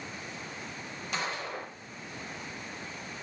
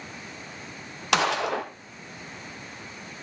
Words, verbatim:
(no speech)